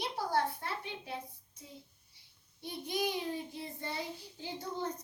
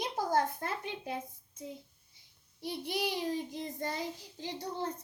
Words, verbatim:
И полоса препятствий. Идею, дизайн, придумать